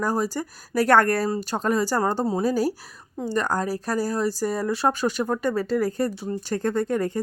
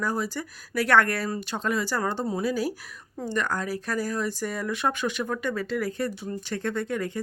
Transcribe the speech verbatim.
না হয়েছে নাকি আগে সকালে হয়েছে আমার তো মনে নেই। আর এখানে হয়েছে আলু সব সর্ষে ফোটে বেটে রেখে ছেঁকে ফেঁকে রেখে